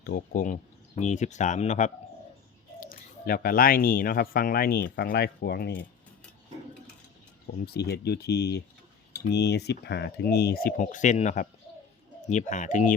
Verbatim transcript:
ตัวกงยี่สิบสามนะครับแล้วก็ไล่นี่นะครับฟังไล่นี่ฟังไล่ขวางนี่ผมสีเห็ดอยู่ที่ยี่สิบห้าถึงยี่สิบหกเซนนะครับยี่สิบห้าถึง